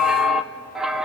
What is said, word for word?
(no speech)